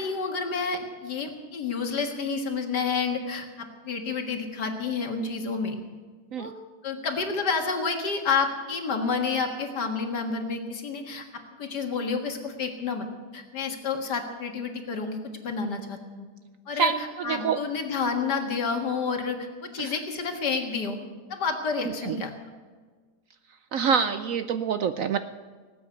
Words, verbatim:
करती हूँ अगर मैं ये यूज़लेस नहीं समझना है एंड आप क्रिएटिविटी दिखाती हैं उन चीज़ों में, तो हुँ। अ, कभी मतलब ऐसा हुआ है कि आपकी मम्मा ने या आपके फैमिली मेंबर में किसी ने आपको कोई चीज़ बोली हो कि इसको फेंकना मत, मैं इसको साथ क्रिएटिविटी करूँगी, कुछ बनाना चाहती हूँ और फेंक तो देखो आपने ध्यान ना दिया हो और वो चीज़ें किसी ने फेंक दी हो, तब आपका रिएक्शन जी। क्या था? हाँ, ये तो बहुत होता है।